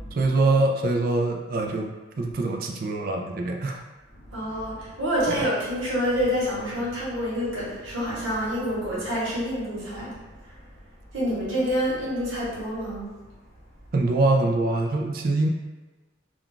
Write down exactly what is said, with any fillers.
所以说所以说呃就不不怎么吃猪肉了，在这边。哦，我以前有听说，就是在小红书上看过一个梗，说好像英国国菜是印度菜，就你们这边印度菜多吗？很多啊很多啊，就其实英